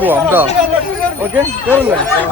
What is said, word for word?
പോവാം കേട്ടോ. ഓക്കെ കേറില്ലേ?